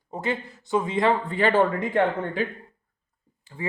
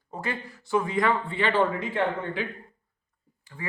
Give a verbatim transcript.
Okay, so we have we had already calculated we